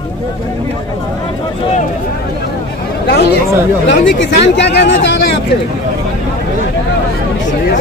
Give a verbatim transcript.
राहुल जी, राहुल जी किसान क्या कहना चाह रहे हैं आपसे?